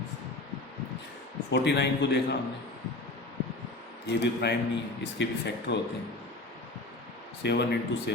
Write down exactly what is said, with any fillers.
forty nine को देखा हमने, ये भी प्राइम नहीं है, इसके भी फैक्टर होते हैं, सेवन इंटू सेवन